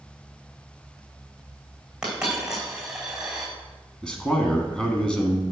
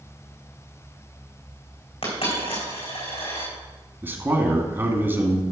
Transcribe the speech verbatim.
The squire, out of his own